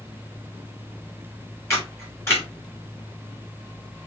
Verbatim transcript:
(no speech)